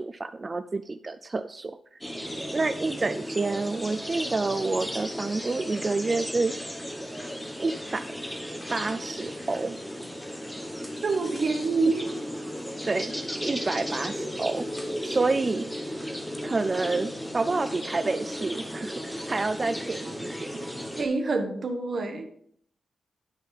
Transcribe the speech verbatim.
房，然后自己的厕所。那一整间，我记得我的房租一个月是一百八十欧，这么便宜？对，一百八十欧，所以可能搞不好比台北市还要再便宜，便宜很多哎、欸。